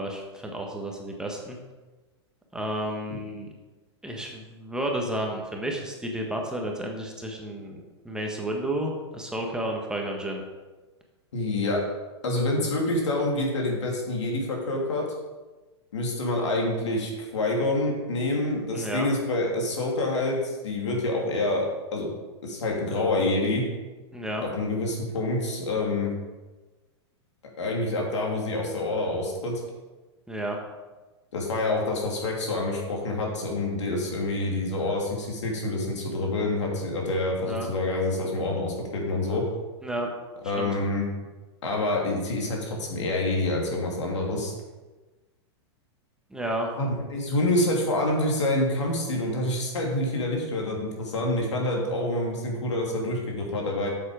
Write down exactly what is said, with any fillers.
Ich finde auch so, das sind die besten. Ähm, ich würde sagen, für mich ist die Debatte letztendlich zwischen Mace Windu, Ahsoka und Qui-Gon Jinn. Ja, also wenn es wirklich darum geht, wer den besten Jedi verkörpert, müsste man eigentlich Qui-Gon nehmen. Das Ding Ja, ist bei Ahsoka halt, die wird ja auch eher, also ist halt ein grauer Jedi, ab ja, einem gewissen Punkt. Ähm, eigentlich ab da, wo sie aus der Order austritt. ja, Das war ja auch das, was Rex so angesprochen hat, um das irgendwie diese Order sechsundsechzig ein bisschen zu dribbeln, hat, sie, hat er versucht zu ja, sagen, ja, sie ist aus dem Orden ausgetreten und so. ja, stimmt. Ähm, aber sie ist halt trotzdem eher Jedi als irgendwas anderes. Ja, Mace Windu ist halt vor allem durch seinen Kampfstil und dadurch ist halt nicht jeder Lichtschwerter interessant. Und ich fand halt auch immer ein bisschen cooler, dass er durchgegriffen hat dabei.